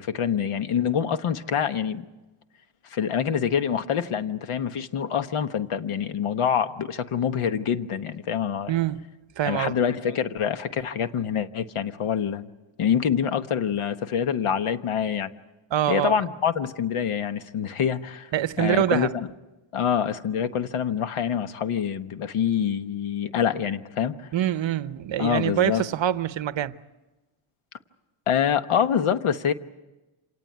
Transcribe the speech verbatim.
الفكرة إن يعني النجوم أصلًا شكلها يعني في الأماكن اللي زي كده بيبقى مختلف، لأن أنت فاهم ما فيش نور أصلًا، فأنت يعني الموضوع بيبقى شكله مبهر جدًا يعني فاهم، أنا امم فاهم أنا لحد قصدك. دلوقتي فاكر فاكر حاجات من هناك يعني، فهو ال يعني يمكن دي من أكتر السفريات اللي علّقت معايا يعني. اه هي طبعًا اه معظم إسكندرية يعني، إسكندرية هي اسكندريه آآ كل ودهب. سنة آه، إسكندرية كل سنة بنروحها يعني مع أصحابي بيبقى في قلق يعني أنت فاهم؟ امم امم آه يعني فايبس بالضبط. الصحاب مش المكان. آآ آه بالضبط، بس هي